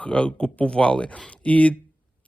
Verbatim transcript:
купували. І